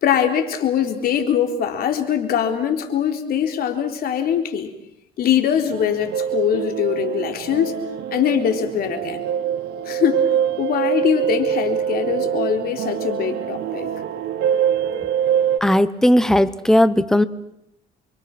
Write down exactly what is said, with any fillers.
Private schools they grow fast, but government schools they struggle silently. Leaders visit schools during elections and then disappear again. Why do you think healthcare is always such a big topic? I think healthcare becomes